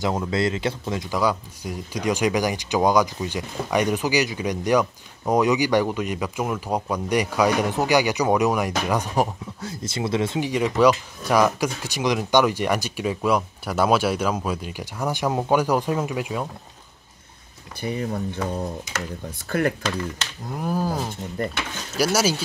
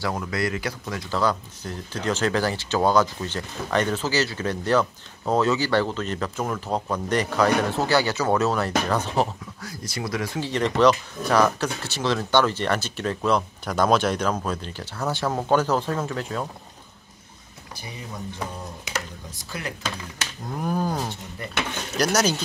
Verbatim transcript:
매장으로 메일을 계속 보내주다가 드디어 저희 매장에 직접 와가지고 이제 아이들을 소개해주기로 했는데요. 어, 여기 말고도 이제 몇 종류를 더 갖고 왔는데 그 아이들은 소개하기가 좀 어려운 아이들이라서 이 친구들은 숨기기로 했고요. 자, 그래서 그 친구들은 따로 이제 안 찍기로 했고요. 자, 나머지 아이들 한번 보여드릴게요. 자, 하나씩 한번 꺼내서 설명 좀 해줘요. 제일 먼저 여기가 스클렉터리 음. 친구인데 옛날에 인기